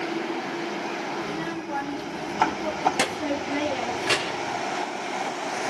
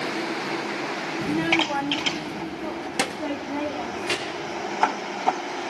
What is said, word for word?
And then one,